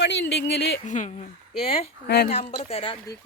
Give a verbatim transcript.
പണി ഉണ്ടെങ്കിൽ ഏ നമ്പർ തരാം.